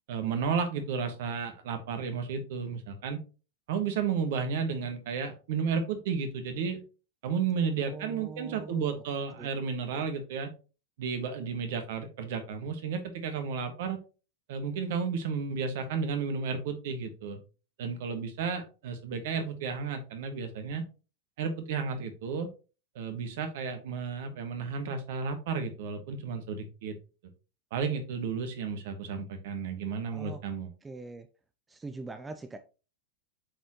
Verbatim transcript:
Eee, menolak gitu rasa lapar emosi itu. Misalkan, kamu bisa mengubahnya dengan kayak minum air putih gitu. Jadi, kamu menyediakan mungkin satu Oh, botol oke. air mineral gitu ya, di ba di meja kar kerja kamu, sehingga ketika kamu lapar, eee, mungkin kamu bisa membiasakan dengan meminum air putih gitu. Dan kalau bisa, eee, sebaiknya air putih hangat, karena biasanya air putih hangat itu, eee, bisa kayak me apa ya, menahan rasa lapar gitu, walaupun cuman sedikit gitu. Paling itu dulu sih yang bisa aku sampaikan. Nah, gimana menurut kamu? Oke, setuju banget sih, Kak.